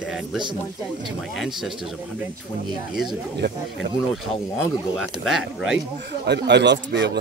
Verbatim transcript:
Dad, listen to my ancestors of one hundred twenty-eight years ago, yeah. and who knows how long ago after that, right? I'd, I'd love to be able to